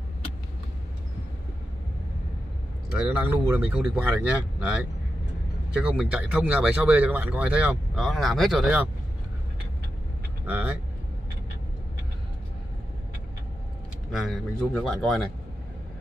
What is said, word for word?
Đấy, nó đang nu là mình không đi qua được nhá. Đấy, chứ không mình chạy thông ra bảy sáu B cho các bạn coi thấy không. Đó, làm hết rồi thấy không. Đấy, này mình zoom cho các bạn coi này.